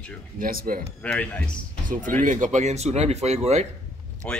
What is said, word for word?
True. Yes, bro. Very nice. So, hopefully, right. we'll link up again soon, right? Before you go, right? Oh, yeah.